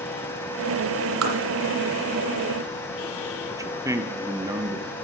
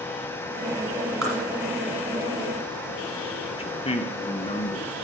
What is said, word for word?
Which I think, remember.